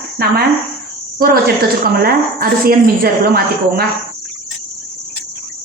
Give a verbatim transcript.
நம்ம ஊற வச்சு எடுத்து வச்சுருக்கோம்ல அரிசியை மிக்சருக்குள்ளே மாற்றிக்கோங்க.